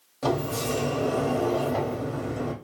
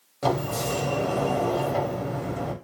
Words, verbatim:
(no speech)